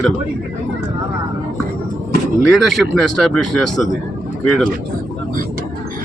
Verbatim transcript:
లీడర్షిప్ని establish చేస్తుంది క్రీడలు.